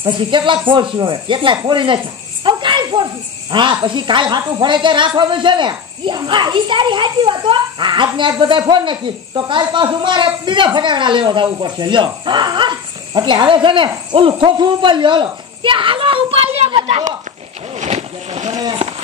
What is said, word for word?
પછી કેટલાક ફોડશું હવે કેટલાક ફોડી નાખ્યા હવે કાલ ફોડશું હા પછી કાલ હાટું ફળે કે રાખવાનું છે ને હા ઈ તારી હાચી વાત હો હા આજને આજ બધા ફોન નાખી તો કાલ પાછું મારે બીજા ફટાકડા લેવા જવું પડશે લ્યો હા હા એટલે હવે છે ને ઓલું ખોખું ઉપર લ્યો હાલો તે હાલો ઉપર લ્યો બધા